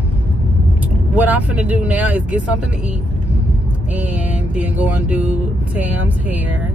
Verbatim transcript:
what I'm finna do now is get something to eat and then go and do Tam's hair.